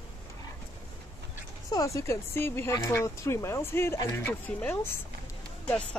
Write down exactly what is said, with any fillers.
So as you can see, we have uh, three males here and two females. That's